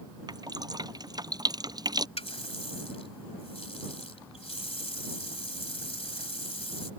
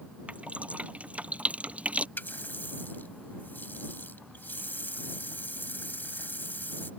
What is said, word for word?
(no speech)